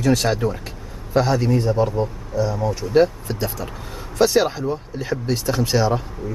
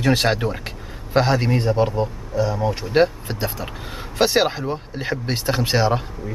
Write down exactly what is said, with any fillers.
يجون يساعدونك، فهذه ميزة برضو موجودة في الدفتر. فالسيارة حلوة، اللي يحب يستخدم سيارة